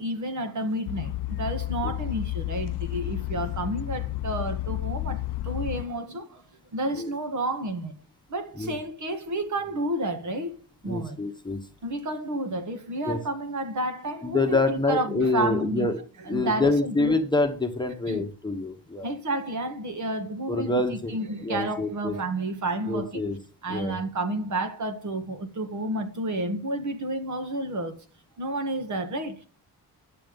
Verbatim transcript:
even at a midnight. That is not an issue, right? The- if you are coming at uh, to home at two a m also, there is no wrong in it. But Yes, same case, we can't do that, right? yes, Mohan? yes, yes. We can't do that. If we are Yes. coming at that time, who The will that take care night, of the uh, family? yeah, And uh, that they is will give it that different way to you. Yeah. exactly. And the, uh, who For will be girls, taking care yes, of yes, the yes, family? If I'm yes, working yes, and yeah. I'm coming back uh, to ho- to home at two a m, who will be doing household works? No one is there, right?